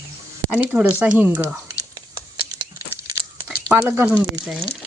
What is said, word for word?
आणि थोडासा हिंग, पालक घालून द्यायचा आहे.